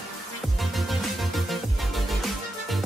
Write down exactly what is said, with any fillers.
(no speech)